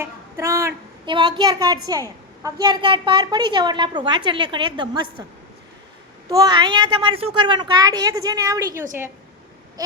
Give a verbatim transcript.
ત્રણ એવા અગિયાર કાર્ડ છે. અહીંયા અગિયાર કાર્ડ પાર પડી જાવ એટલે આપણું વાંચન લેખન એકદમ મસ્ત. તો અહીંયા તમારે શું કરવાનું, કાર્ડ એક જેને આવડી ગયું છે